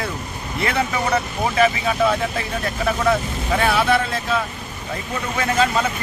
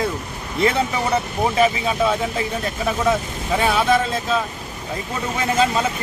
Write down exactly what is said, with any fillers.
ఏదంటా కూడా phone tapping అంటావు అదంతా ఇదంతా ఎక్కడ కూడా సరే ఆధారం లేక హైకోర్టుకు పోయినా కానీ మళ్ళీ